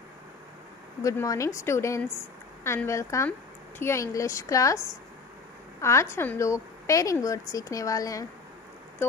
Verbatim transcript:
Good morning students and welcome to your English class. आज हम लोग पेयरिंग वर्ड सीखने वाले हैं। तो